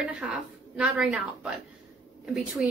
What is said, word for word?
and a half, not right now, but in between